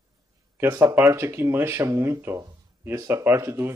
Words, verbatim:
Que essa parte aqui mancha muito, ó. E essa parte do